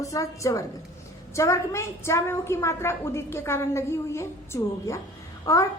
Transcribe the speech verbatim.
दूसरा चवर्ग, चवर्ग में च में उ की मात्रा उदित के कारण लगी हुई है, चू हो गया। और